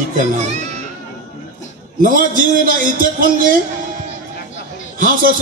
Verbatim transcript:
नवा जीवना इते खन गे हाँ